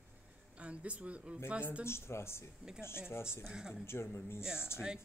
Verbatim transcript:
And this will fasten. Meganstraße. Megan, Straße yeah. in, in German means yeah, street. I